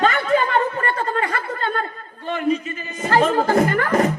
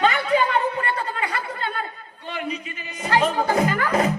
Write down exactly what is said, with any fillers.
বালতি আমার উপরে তো তোমার হাত দুটো আমার গোল নিচে সাইজ মতন কেন